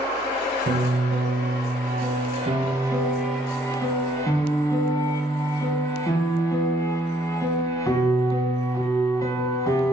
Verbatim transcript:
(no speech)